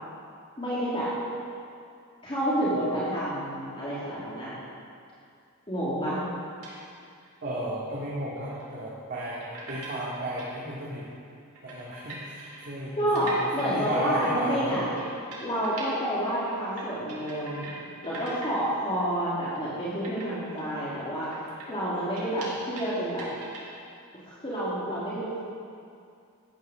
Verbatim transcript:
ไม่ได้แบบเข้าถึงวัฒนธรรมอะไรขนาดนั้นอะงงปะเออก็ไม่งงนะแต่แบบแปลตีความแปลนิดนึงก็ผิดเออช่วยก็ช่วยเหมือนกับว่าช่วยอธิบายอธิบายหน่อยน้องเบนอะเราก็ไปไหว้พระสวดมนต์แล้วก็ขอพรแบบเหมือนเป็นที่พึ่งทางใจแต่ว่าเราจะไม่ได้แบบเชื่อจนแบบคือเราเราไม่